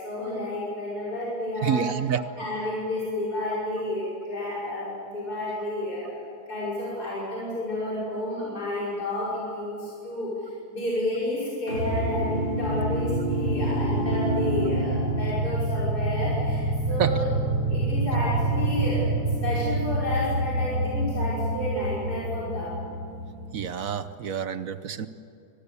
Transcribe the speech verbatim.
So, like whenever we are Yeah, that, having this Diwali, gra- uh, Diwali uh, kinds of items in our home, my dog used to be really scared and it always be under the uh, bed or somewhere. So it is actually special for us, but I think it's actually a nightmare for them. yeah, you are one hundred percent